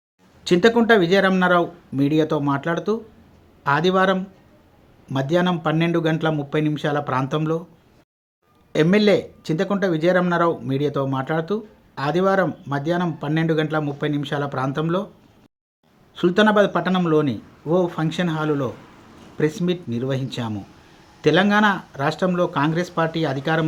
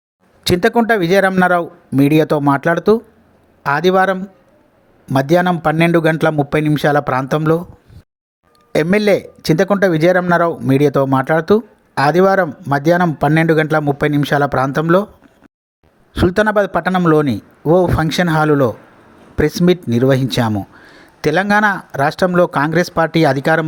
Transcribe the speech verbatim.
చింతకుంట విజయరమణారావు మీడియాతో మాట్లాడుతూ ఆదివారం మధ్యాహ్నం పన్నెండు గంటల ముప్పై నిమిషాల ప్రాంతంలో ఎమ్మెల్యే చింతకుంట విజయరమణారావు మీడియాతో మాట్లాడుతూ ఆదివారం మధ్యాహ్నం పన్నెండు గంటల ముప్పై నిమిషాల ప్రాంతంలో సుల్తానాబాద్ పట్టణంలోని ఓ ఫంక్షన్ హాలులో ప్రెస్ మీట్ నిర్వహించాము. తెలంగాణ రాష్ట్రంలో కాంగ్రెస్ పార్టీ అధికారం